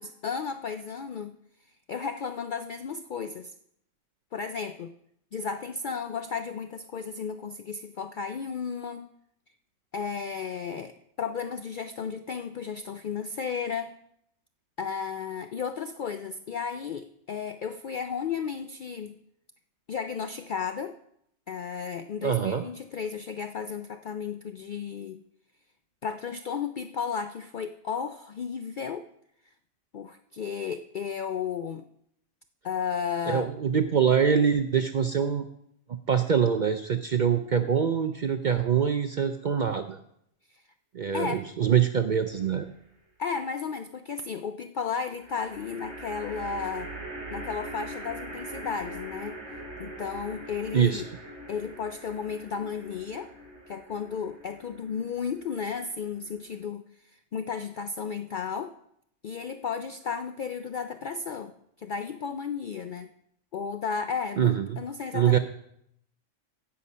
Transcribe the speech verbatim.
ano após ano, eu reclamando das mesmas coisas. Por exemplo, desatenção, gostar de muitas coisas e não conseguir se focar em uma, é, problemas de gestão de tempo, gestão financeira, ah, e outras coisas. E aí, é, eu fui erroneamente diagnosticada. É, em Aham. dois mil e vinte e três, eu cheguei a fazer um tratamento de para transtorno bipolar que foi horrível, porque eu. É, ah, o bipolar, ele deixa você um, um pastelão, né? Você tira o que é bom, tira o que é ruim e você fica um nada. É, os, é, os medicamentos, né? é, mais ou menos, porque assim, o bipolar ele tá ali naquela, naquela faixa das intensidades, né? Então, Isso. ele, ele pode ter o momento da mania, que é quando é tudo muito, né? Assim, no sentido, muita agitação mental. E ele pode estar no período da depressão, que é da hipomania, né? Ou da. É, não- eu Uhum. não sei No exatamente. lugar.